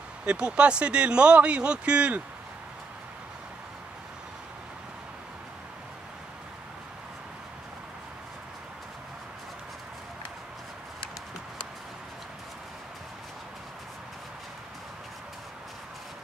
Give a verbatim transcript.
Et pour pas céder le mort, il recule.